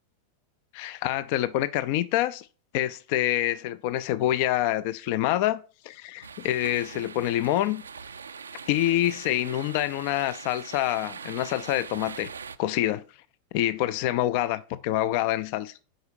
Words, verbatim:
Ah, te le pone carnitas, este, se le pone cebolla desflemada, eh, se le pone limón y se inunda en una salsa, en una salsa de tomate cocida. Y por eso se llama ahogada, porque va ahogada en salsa.